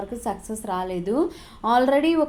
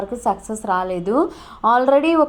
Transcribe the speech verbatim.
Success రాలేదు. Already